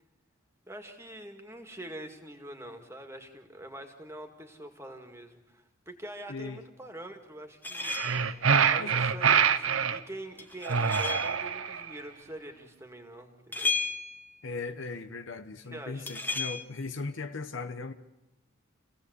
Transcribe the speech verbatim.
Eu acho que não chega nesse nível não, sabe? Acho que é mais quando é uma pessoa falando mesmo. Porque a I A tem muito Sim. parâmetro, eu acho que não precisaria disso. E quem, e quem analisa a I A não tem muito dinheiro, não precisaria disso também não, entendeu? É, é, é verdade, O isso que eu você não acha? pensei. Não, isso eu não tinha pensado, realmente.